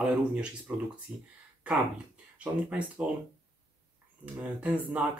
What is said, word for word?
ale również i z produkcji kabli. Szanowni Państwo, ten znak